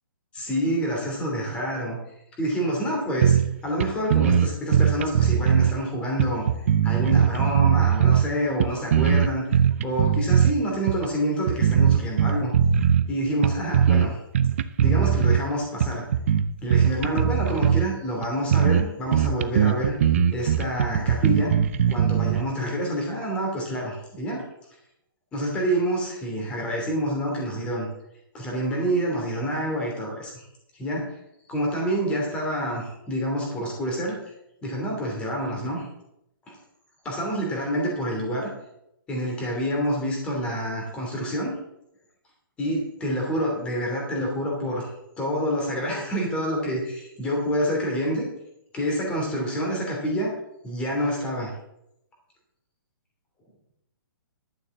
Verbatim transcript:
Sí, graciosos viajaron. Y dijimos, no, pues a lo mejor como estos, estas personas pues igual nos están jugando alguna broma, o no sé, o no se acuerdan, o quizás sí, no tienen conocimiento de que estamos sufriendo algo. Y dijimos, ah, bueno, digamos que lo dejamos pasar. Y le dije a mi hermano, bueno, como quiera, lo vamos a ver, vamos a volver a ver esta capilla cuando vayamos de regreso. Le dije, ah, no, pues claro. Y ya, nos despedimos y agradecimos, ¿no? Que nos dieron pues la bienvenida, nos dieron agua y todo eso. Y ya, como también ya estaba, digamos, por oscurecer, dije, no, pues ya vámonos, ¿no? Pasamos literalmente por el lugar en el que habíamos visto la construcción y te lo juro, de verdad te lo juro por todo lo sagrado y todo lo que yo pueda ser creyente, que esa construcción, esa capilla, ya no estaba.